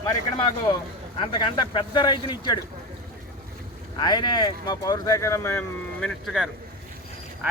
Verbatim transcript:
మరి ఇక్కడ మాకు అంతకంటే పెద్ద రైతుని ఇచ్చాడు ఆయనే మా పౌర శాఖ మినిస్టర్ గారు.